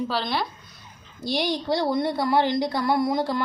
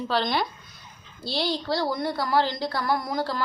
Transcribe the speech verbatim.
பாருங்கள். ஏ ஈக்குவல் ஒன்று கம்மா ரெண்டு கம்மா மூணு கம்மா